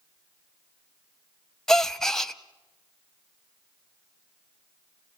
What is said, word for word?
(no speech)